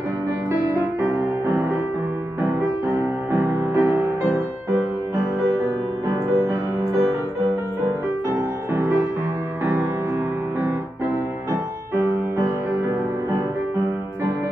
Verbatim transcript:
(no speech)